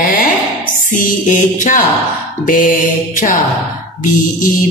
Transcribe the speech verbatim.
C H A, becha, B E